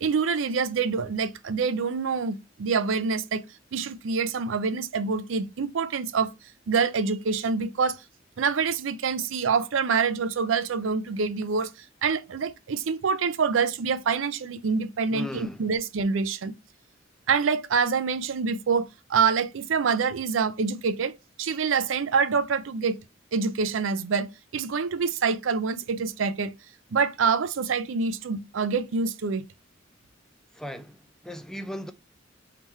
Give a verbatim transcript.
In rural areas, they do like they don't know the awareness. Like we should create some awareness about the importance of girl education, because nowadays we can see after marriage also girls are going to get divorced, and like it's important for girls to be a financially independent in Hmm. today's generation. And like as I mentioned before, uh, like if your mother is uh, educated, she will uh, send her daughter to get education as well. It's going to be cycle once it is started, but our society needs to uh, get used to it. Fine. Yes, even though